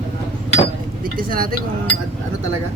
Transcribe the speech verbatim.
Tignan natin kung ano talaga.